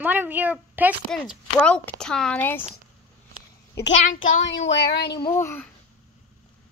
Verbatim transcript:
one of your pistons broke, Thomas. You can't go anywhere anymore.